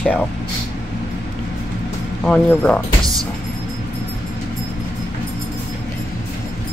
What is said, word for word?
Go on your rocks.